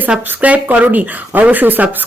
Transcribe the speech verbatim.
subscribe করোনি অবশ্যই subscribe